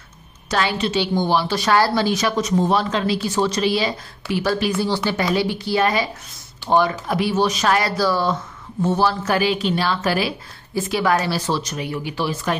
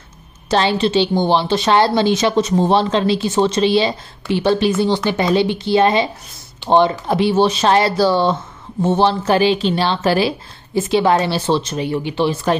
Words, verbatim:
Time to take move on. तो शायद मनीषा कुछ मूव ऑन करने की सोच रही है। पीपल प्लीजिंग उसने पहले भी किया है और अभी वो शायद मूव ऑन करे कि ना करे इसके बारे में सोच रही होगी। तो इसका